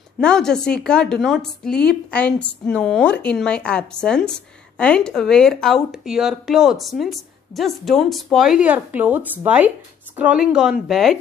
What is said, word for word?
Now, Jessica, do not sleep and snore in my absence and wear out your clothes. Means just don't spoil your clothes by scrolling on bed.